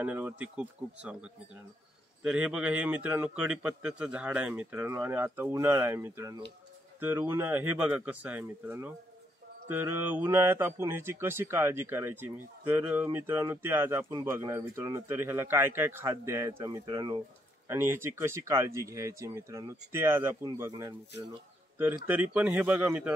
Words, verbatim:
चॅनलवरती खूप खूप स्वागत मित्रांनो. तर हे बघा, हे मित्रांनो कढीपत्त्याचं झाड आहे मित्रांनो, आणि आता उन्हाळा आहे मित्रांनो. तर उन्हाळा हे बघा कसं आहे मित्रांनो. तर उन्हाळ्यात आपण ह्याची कशी काळजी करायची मी तर मित्रांनो ते आज आपण बघणार मित्रांनो. तर ह्याला काय काय खाद्य द्यायचं मित्रांनो, आणि ह्याची कशी काळजी घ्यायची मित्रांनो ते आज आपण बघणार मित्रांनो. तर तरी पण हे बघा मित्रांनो,